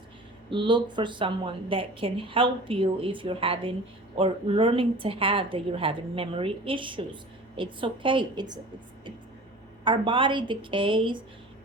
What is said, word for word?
Look for someone that can help you if you're having or learning to have that you're having memory issues. It's okay. It's, it's, it's our body decays